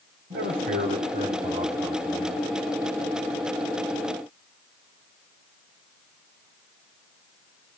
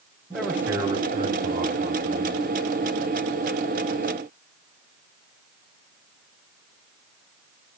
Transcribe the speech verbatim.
Never fear, return to our company.